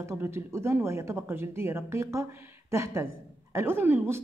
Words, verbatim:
طبلة الأذن، وهي طبقة جلدية رقيقة تهتز. الأذن الوسطى